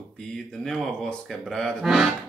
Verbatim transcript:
Entupida, nem uma voz quebrada.